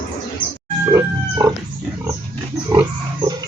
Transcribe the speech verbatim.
(no speech)